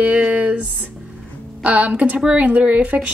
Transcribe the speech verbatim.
is um, contemporary and literary fiction.